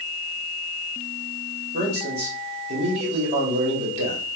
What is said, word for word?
For instance, immediately upon learning of a death,